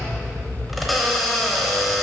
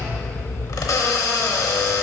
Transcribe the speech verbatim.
(no speech)